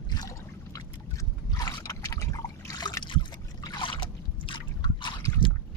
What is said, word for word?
(no speech)